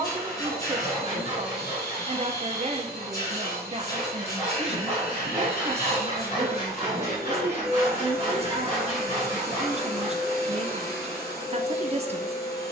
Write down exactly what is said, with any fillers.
Often eat chips by themselves, and after very few days knowing that and understanding, their question of living together is because they first had a way of being changed manually. At such a distance,